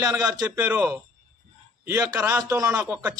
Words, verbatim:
కళ్యాణ్ గారు చెప్పారు, ఈ యొక్క రాష్ట్రంలో నాకు ఒక్క